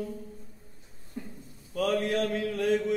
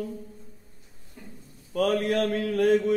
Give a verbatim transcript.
Paliam in legue